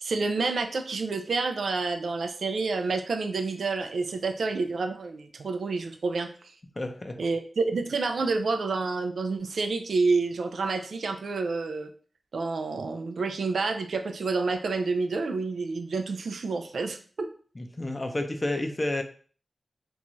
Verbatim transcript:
C'est le même acteur qui joue le père dans la dans la série, heu, Malcolm in the Middle et cet acteur, il est vraiment il est trop drôle, il joue trop bien et c'est c'est très marrant de le voir dans un dans une série qui est genre dramatique un peu, heu, dans Breaking Bad et puis après tu le vois dans Malcolm in the Middle où il est il devient tout foufou, en fait. En fait, il fait il fait